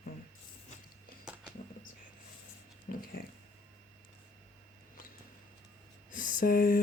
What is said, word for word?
Okay. So